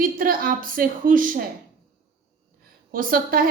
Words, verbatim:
पित्र आपसे खुश है। हो सकता है